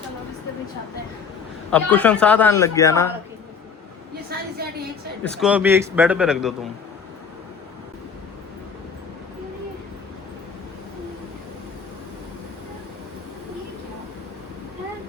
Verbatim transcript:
चलो इसके पीछे आते हैं। अब कुशन साथ आने लग गया ना, ये सारी सेट एक साइड, इसको अभी एक बेड पे रख दो तुम।